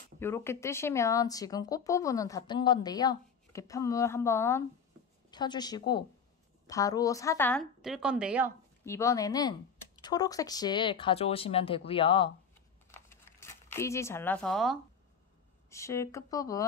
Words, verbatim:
이렇게 뜨시면 지금 꽃 부분은 다 뜬 건데요. 이렇게 편물 한번 펴주시고 바로 사 단 뜰 건데요. 이번에는 초록색 실 가져오시면 되고요. 띠지 잘라서 실 끝부분